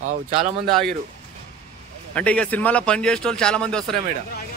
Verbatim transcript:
చాలా మంది ఆగిరు అంటే ఇక సినిమాలో పని చేసే వాళ్ళు చాలా మంది వస్తారేమో ఇక్కడ.